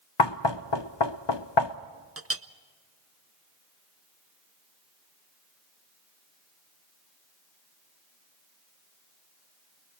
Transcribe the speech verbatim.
(no speech)